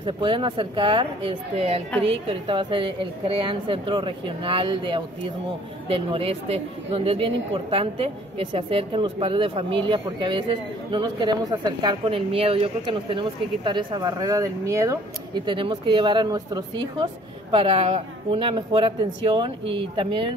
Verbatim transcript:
Se pueden acercar este, al C R I, que ahorita va a ser el CREAN, Centro Regional de Autismo del Noreste, donde es bien importante que se acerquen los padres de familia, porque a veces no nos queremos acercar con el miedo. Yo creo que nos tenemos que quitar esa barrera del miedo y tenemos que llevar a nuestros hijos para una mejor atención y también